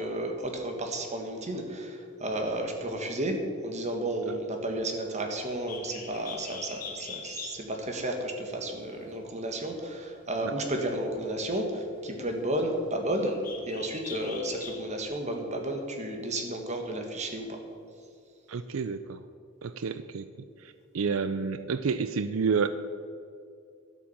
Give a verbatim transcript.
euh, autre participant de LinkedIn, euh, je peux refuser en disant bon, on n'a pas eu assez d'interaction, c'est pas, ça, ça, ça, c'est pas très fair que je te fasse une, une recommandation. Euh, ou je peux te faire une recommandation qui peut être bonne, pas bonne, et ensuite euh, cette recommandation, bonne ou pas bonne, tu décides encore de l'afficher ou pas. Ok, d'accord. Ok, ok, ok. Et, euh, ok, et c'est vu. euh,